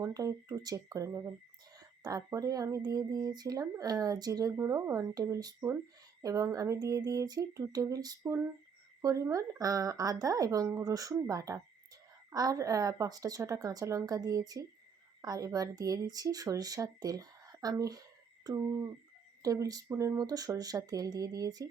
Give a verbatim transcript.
লবণটা একটু চেক করে নেবেন। তারপরে আমি দিয়ে দিয়েছিলাম জিরে গুঁড়ো ওয়ান টেবিল স্পুন এবং আমি দিয়ে দিয়েছি টু টেবিল স্পুন পরিমাণ আদা এবং রসুন বাটা, আর পাঁচটা ছটা কাঁচা লঙ্কা দিয়েছি। আর এবার দিয়ে দিচ্ছি সরিষার তেল। আমি টু টেবিল স্পুনের মতো সরিষার তেল দিয়ে দিয়েছি।